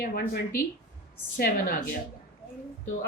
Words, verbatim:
One twenty seven आ गया। तो